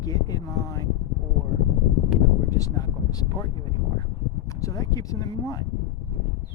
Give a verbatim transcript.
get in line, or, you know, we're just not going to support you anymore. So that keeps them in line.